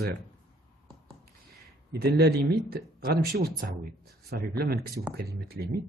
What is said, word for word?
زيرو. إذا لا ليميت غنمشيو للتعويض صافي بلا ما نكتبو كلمة ليميت.